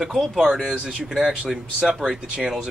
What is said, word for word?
The cool part is, is you can actually separate the channels